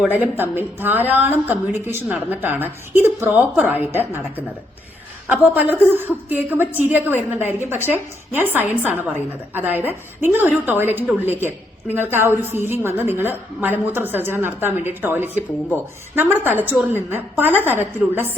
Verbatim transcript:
ഉടലും തമ്മിൽ ധാരാളം കമ്മ്യൂണിക്കേഷൻ നടന്നിട്ടാണ് ഇത് പ്രോപ്പർ ആയിട്ട് നടക്കുന്നത്. അപ്പോൾ പലർക്കും കേൾക്കുമ്പോൾ ചിരിയൊക്കെ വരുന്നുണ്ടായിരിക്കും. പക്ഷെ ഞാൻ സയൻസ് ആണ് പറയുന്നത്. അതായത് നിങ്ങൾ ഒരു ടോയ്ലറ്റിന്റെ ഉള്ളിലേക്ക് നിങ്ങൾക്ക് ആ ഒരു ഫീലിംഗ് വന്ന് നിങ്ങൾ മലമൂത്ര വിസർജനം നടത്താൻ വേണ്ടിയിട്ട് ടോയ്ലറ്റിൽ പോകുമ്പോൾ നമ്മുടെ തലച്ചോറിൽ നിന്ന് പലതരത്തിലുള്ള